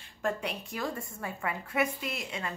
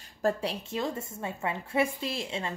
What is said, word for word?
But thank you. This is my friend Christy, and I'm